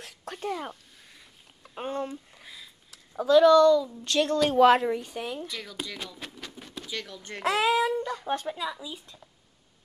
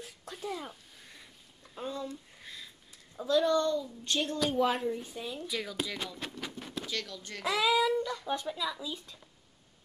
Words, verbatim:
Check that out. Um, a little jiggly, watery thing. Jiggle, jiggle, jiggle, jiggle. And last but not least,